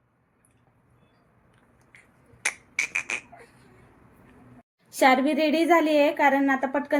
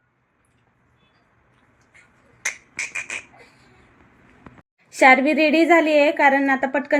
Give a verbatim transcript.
Sharvi ready झाली आहे, कारण आता पटकन